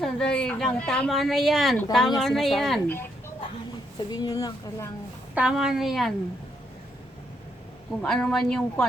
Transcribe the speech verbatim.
Sandali lang, tama na yan. Tama na yan. Sabihin nyo lang, kailangan. Tama na yan. Kung ano man yung